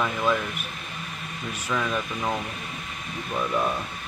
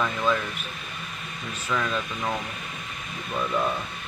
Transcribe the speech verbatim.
on your layers. We're just running at the normal, but uh